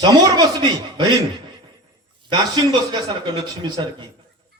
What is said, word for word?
समोर बसली बहीण दाशीन बसल्यासारखं लक्ष्मीसारखी